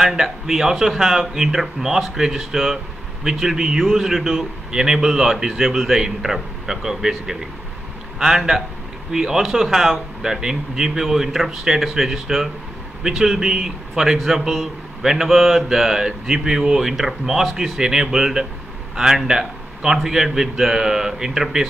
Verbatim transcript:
And we also have interrupt mask register, which will be used to enable or disable the interrupt basically. And we also have that in G P I O interrupt status register, which will be, for example, whenever the G P I O interrupt mask is enabled and configured with the interrupt is